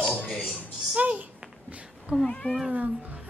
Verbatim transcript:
Okay. Ay, ako mapulang.